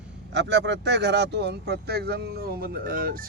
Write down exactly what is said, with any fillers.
आपल्या प्रत्येक घरातून प्रत्येक जण